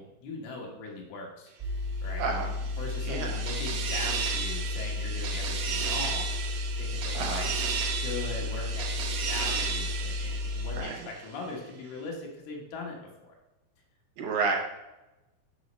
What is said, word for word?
you know it really works, right? Uh, Versus yeah. someone looking down to you saying you're doing everything wrong. It can provide uh, good work ethic values and what right. they expect from others to be realistic because they've done it before. Right.